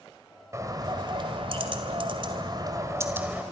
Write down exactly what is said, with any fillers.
(no speech)